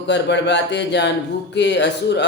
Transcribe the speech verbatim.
कर बड़बड़ाते जान भूखे असुर